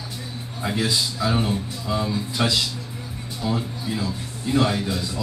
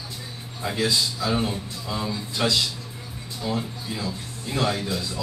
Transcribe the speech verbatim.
I guess, I don't know, um, touch on, you know, you know how he does.